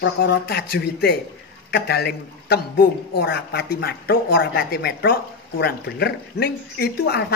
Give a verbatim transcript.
perkara kajuwite kedaling tembung ora pati mathuk, ora pati metok, kurang bener ning itu alfa